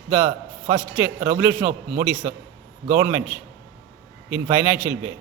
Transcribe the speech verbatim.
the first revolution of Modi's government in financial way.